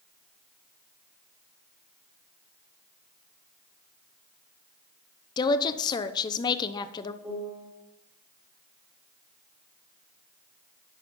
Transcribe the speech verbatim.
Diligent search is making after the